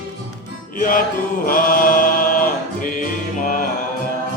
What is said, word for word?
Ya Tuhan, terima